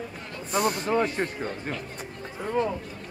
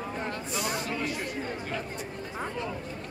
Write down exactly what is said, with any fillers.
Samo po samo ciężko.